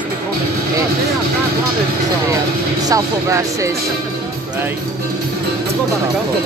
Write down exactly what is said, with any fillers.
Southall versus